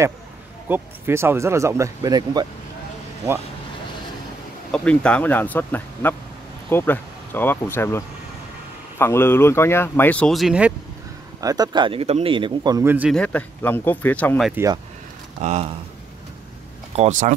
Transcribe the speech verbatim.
đẹp. Cốp phía sau thì rất là rộng đây, bên này cũng vậy, đúng không ạ? Ốc đinh táng của nhà sản xuất này, nắp cốp đây cho các bác cùng xem luôn. Phẳng lừ luôn các nhá, máy số zin hết. Đấy, tất cả những cái tấm nỉ này cũng còn nguyên zin hết đây. Lòng cốp phía trong này thì à, à, còn sáng